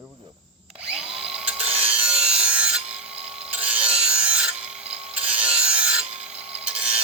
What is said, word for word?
Vuruyor.